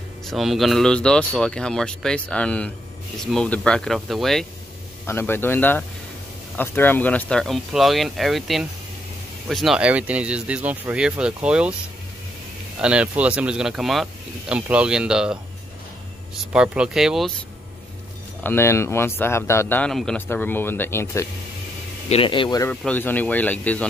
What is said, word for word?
So I'm gonna lose those so I can have more space and just move the bracket off the way. And then by doing that, after I'm gonna start unplugging everything, which not everything, is just this one for here for the coils, and then full assembly is gonna come out, unplugging the spark plug cables. And then once I have that done, I'm gonna start removing the intake, getting it whatever plug is on the way, like this one.